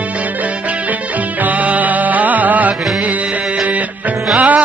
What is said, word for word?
agri